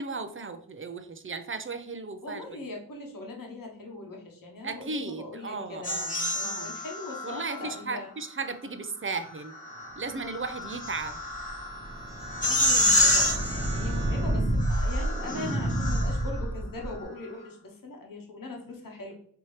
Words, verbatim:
حلوة وفيها وح وِحِش، يعني فيها شوية حلو وفيها والله شوية هي كل شغلانة ليها الحلو والوحش، يعني أنا باقول لِك أكيد وباقول لِك آه، كده يعني ال آه. الحلو والله ما الصح فيش ح ما ال فيش حاجة بتيجي بالساهل، لازمًا الواحد يتعب. آه هي مُتعبة آه، يعني هي مُتعبة بس ب يعني بأمانة عشان ما ابقاش برضه كدابة وباقول الوحش، بس لأ، هي شغلانة فلوسها حلوة.